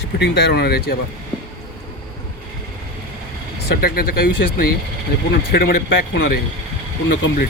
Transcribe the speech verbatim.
Fitting तयार होणार याची. आता सट टाकण्याचा काही विषयच नाही, म्हणजे पूर्ण थ्रेडमध्ये पॅक होणार आहे पूर्ण कंप्लीट.